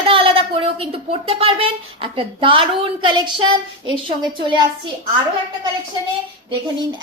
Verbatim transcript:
আলাদা আলাদা করেও কিন্তু পড়তে পারবেন। একটা দারুণ কালেকশন। এর সঙ্গে চলে আসছি আরো একটা কালেকশনে, দেখে নিন